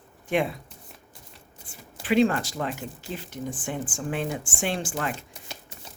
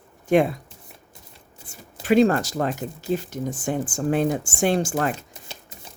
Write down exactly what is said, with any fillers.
yeah, it's pretty much like a gift in a sense. I mean, it seems like